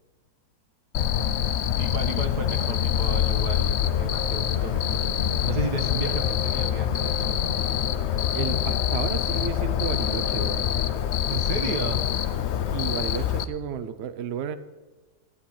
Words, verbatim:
Igual, igual fue mejor, tipo, al lugar que más te gustó. No sé si tenés un viaje preferido que has hecho. El, hasta ahora sigue siendo Bariloche, weón. ¿En serio? Y Bariloche ha sido como el lugar, el lugar